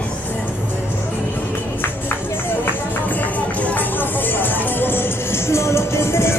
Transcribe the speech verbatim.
No lo tendré.